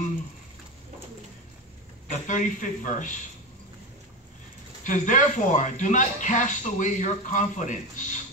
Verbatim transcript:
the thirty-fifth verse. It says, therefore, do not cast away your confidence,